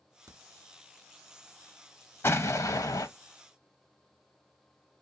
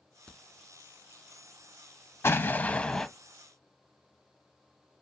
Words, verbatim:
(no speech)